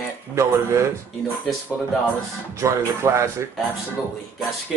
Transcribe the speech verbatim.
You know what it is. You know, Fistful of Dollars. Joint is a classic. Absolutely. Got skin.